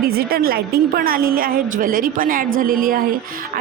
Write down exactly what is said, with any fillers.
digital lighting पण आलेली आहे, ज्वेलरी पण ॲड झालेली आहे